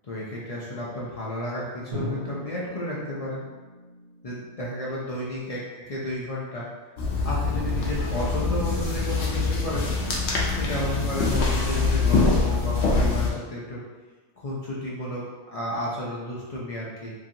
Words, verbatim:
তো এক্ষেত্রে আসলে আপনার ভালো লাগা কিছুও কিন্তু আপনি এড করে রাখতে পারেন। যে দেখা গেল দৈনিক এক থেকে দুই ঘন্টা আপনি যদি নিজের পছন্দ অনুযায়ী কোনো কিছু করেন, যেমন ধরেন গল্প বা পরিবারের সাথে একটু খুনসুটিমূলক আ আচরণ, দুষ্টুমি আরকি।